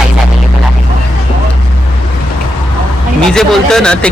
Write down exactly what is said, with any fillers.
मी जे बोलतोय ना ते